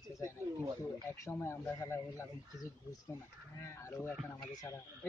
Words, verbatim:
এক সময় আমরা খেলা ওর লাগাম কিছু বুঝতো না, আর ও এখন আমাদের ছাড়া